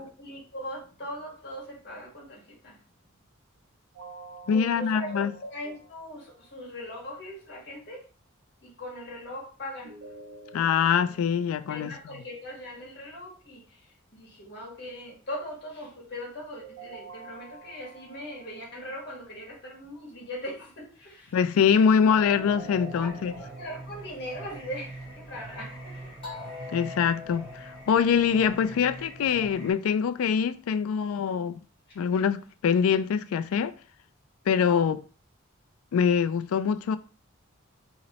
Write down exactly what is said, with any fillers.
Público, todo, todo se paga con tarjeta. Mira nada más. Traen sus, sus relojes la gente y con el reloj pagan. Ah, sí, ya con Hay eso. Unas tarjetas ya en el reloj y dije, wow, que todo, todo, pero todo. Te, te prometo que así me veían raro cuando quería gastar mis billetes. Pues sí, muy modernos entonces. Con dinero, así de qué rara. Exacto. Oye, Lidia, pues fíjate que me tengo que ir, tengo algunos pendientes que hacer, pero me gustó mucho